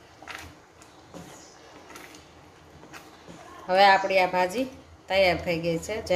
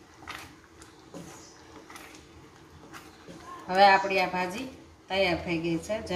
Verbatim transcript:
હવે આપણી આ ભાજી તૈયાર થઈ ગઈ છે।